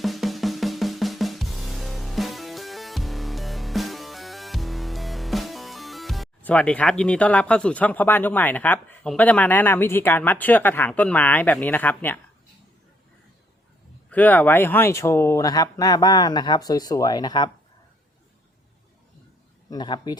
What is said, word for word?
สวัสดีครับยินดีต้อนรับเข้าสู่ช่องพ่อบ้านยกใหม่นะครับผมก็จะมาแนะนำวิธีการมัดเชือกกระถางต้นไม้แบบนี้นะครับเนี่ยเพื่อไว้ห้อยโชว์นะครับหน้าบ้านนะครับสวยๆนะครับนะครับวิ